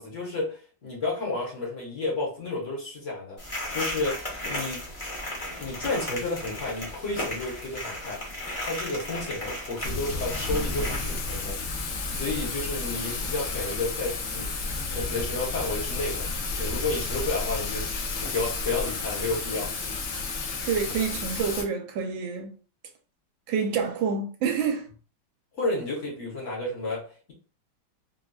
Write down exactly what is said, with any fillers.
就是你不要看网上什么什么一夜暴富那种都是虚假的，就是你你赚钱赚得很快，你亏钱就会亏得很快，它这个风险和投资都是它的收益都是不同的，所以就是你一定要选一个在自己生存实用范围之内的。如果你实施不了的话，你就不要不要理它，没有必要。对，可以承受或者可以可以掌控，或者你就可以比如说拿个什么。